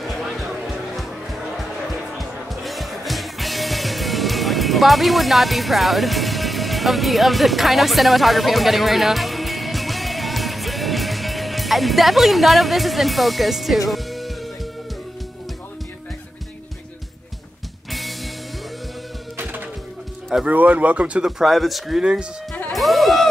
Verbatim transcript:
Bobby would not be proud of the of the kind of cinematography I'm getting right now. And definitely none of this is in focus too. Everyone, welcome to the private screenings.